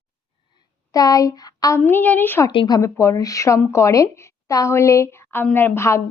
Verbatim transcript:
তাই আপনি যদি সঠিকভাবে পরিশ্রম করেন তাহলে আপনার ভাগ্য